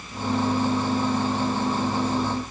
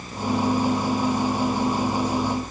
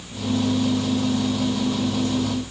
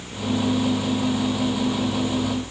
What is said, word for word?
(no speech)